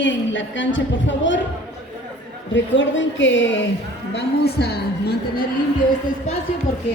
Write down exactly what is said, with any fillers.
En la cancha, por favor, recuerden que vamos a mantener limpio este espacio porque